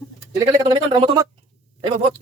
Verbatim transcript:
Sila kali katong gamiton ra mo tumak. Ay mabuot.